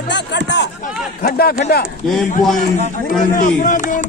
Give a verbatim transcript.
खड्डा खड्डा game point twenty.